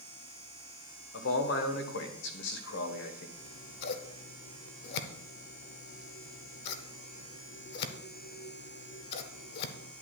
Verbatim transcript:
Of all my own acquaintance, Missus Crawley, I think.